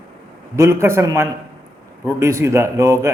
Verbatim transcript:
Dulquer Salman produce ചെയ്ത ലോക